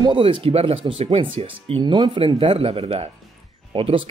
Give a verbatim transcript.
modo de esquivar las consecuencias y no enfrentar la verdad. Otros